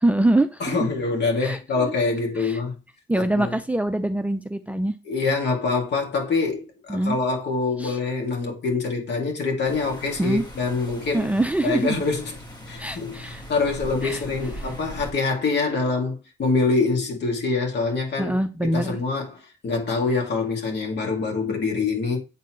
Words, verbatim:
Oh, ya udah deh kalau kayak gitu mah. Ya udah, Aku makasih ya udah dengerin ceritanya. iya nggak apa-apa, tapi eh, Hmm. kalau aku boleh nanggepin ceritanya, ceritanya oke sih, Hmm. dan mungkin kayaknya harus harus lebih sering apa hati-hati ya dalam memilih institusi ya, soalnya kan Heeh, kita bener. semua nggak tahu ya kalau misalnya yang baru-baru berdiri ini